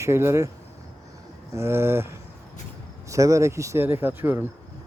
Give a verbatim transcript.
şeyleri e, severek, isteyerek atıyorum.